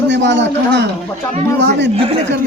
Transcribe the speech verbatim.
करने वाला कहाँ, विवाह में बिक्री करने